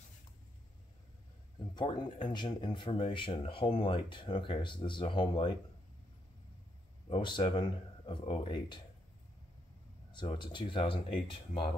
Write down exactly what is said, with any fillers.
Important engine information. Home light. Okay, so this is a home light. oh seven of oh eight. So it's a two thousand eight model.